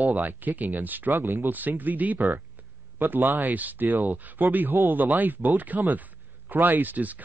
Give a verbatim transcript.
all thy kicking and struggling will sink thee deeper. But lie still, for behold, the lifeboat cometh. Christ is